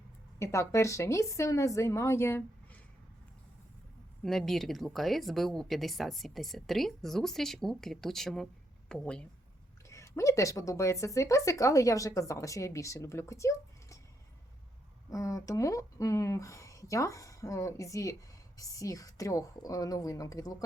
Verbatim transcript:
І так, перше місце у нас займає набір від Лукаес Б У п'ятдесят сімдесят три «Зустріч у квітучому полі». Мені теж подобається цей песик, але я вже казала, що я більше люблю котів. Тому я зі всіх трьох новинок від Лукаес